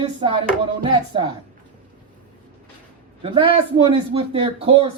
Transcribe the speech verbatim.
this side and one on that side. The last one is with their course